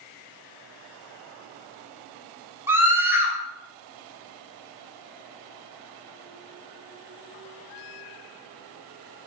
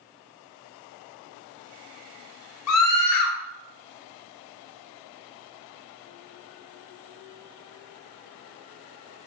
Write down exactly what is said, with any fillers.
(no speech)